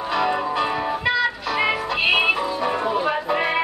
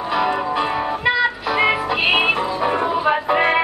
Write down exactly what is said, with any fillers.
(no speech)